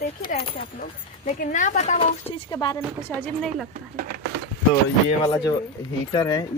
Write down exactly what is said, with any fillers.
देख ही रहे थे आप लोग, लेकिन ना पता हुआ उस चीज के बारे में कुछ अजीब नहीं लगता है। तो ये वाला जो हीटर है